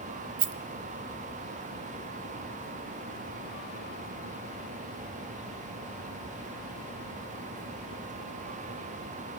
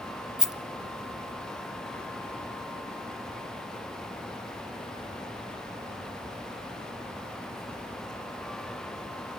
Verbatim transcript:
(no speech)